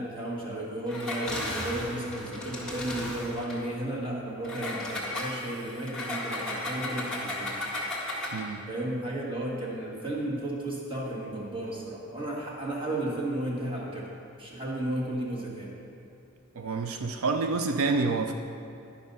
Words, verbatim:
التعاون مش على الجوال ده طبعا جاي هنا، لا انا بروح فاهم حاجه اللي هو كان الفيلم البلوت تويست بتاعه كان جبار الصراحه، وانا انا حابب الفيلم ان هو ينتهي على كده، مش حابب ان هو يكون ليه جزء تاني. هو مش مش حوار ليه جزء تاني، هو